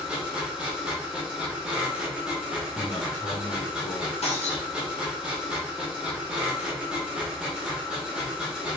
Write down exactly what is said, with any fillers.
No, only for